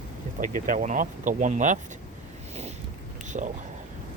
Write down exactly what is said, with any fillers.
if I get that one off. Got one left. So